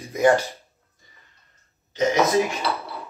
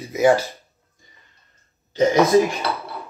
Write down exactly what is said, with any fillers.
Wert. Der Essig